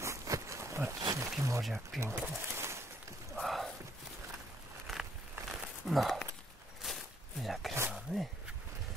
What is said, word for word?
Patrzcie, jaki morziak piękny. No, zakrywamy.